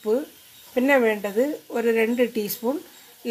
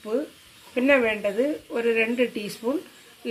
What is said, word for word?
உப்பு, பின்ன வேண்டது ஒரு ரெண்டு டீஸ்பூன்